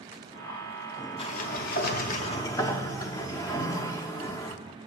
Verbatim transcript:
(no speech)